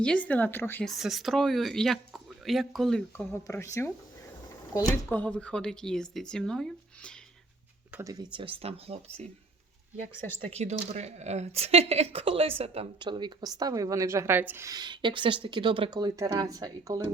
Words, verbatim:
Їздила трохи з сестрою, як, як коли в кого працюю, коли в кого виходить їздить зі мною. Подивіться, ось там хлопці. Як все ж таки добре, це колеса там чоловік поставив, вони вже грають. Як все ж таки добре, коли тераса і коли